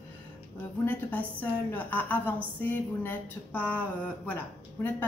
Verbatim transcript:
Vous n'êtes pas seul à avancer, vous n'êtes pas, euh, voilà, vous n'êtes pas